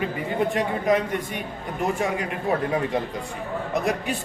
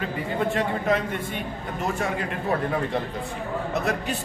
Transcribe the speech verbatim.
बीवी बच्चों की टाइम देसी दो चार घंटे थोड़े नाल भी गल करसी अगर इस